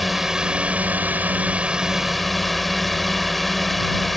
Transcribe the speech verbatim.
(no speech)